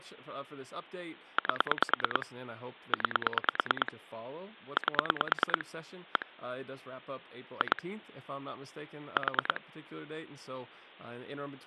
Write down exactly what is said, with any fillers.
for, uh, for this update. Uh, folks that are listening in, I hope that you will continue to follow what's going on in the legislative session. Uh, it does wrap up April eighteenth, if I'm not mistaken, uh, with that particular date. And so uh, in the interim between